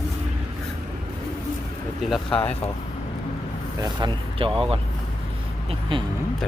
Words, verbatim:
ไปตีราคาให้เขาแต่ละคันจอก่อนแต่